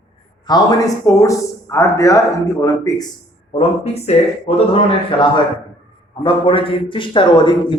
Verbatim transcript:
How many sports are there in the Olympics? Olympics এ কত ধরনের খেলা হয় থাকে? আমরা পড়েছি ত্রিশটারও অধিক